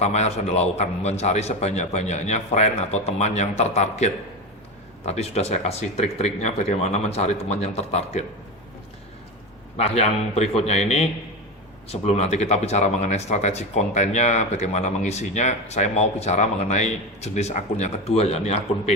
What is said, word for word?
pertama yang harus Anda lakukan mencari sebanyak-banyaknya friend atau teman yang tertarget. Tadi sudah saya kasih trik-triknya bagaimana mencari teman yang tertarget. Nah, yang berikutnya ini, sebelum nanti kita bicara mengenai strategi kontennya, bagaimana mengisinya, saya mau bicara mengenai jenis akun yang kedua, yakni akun P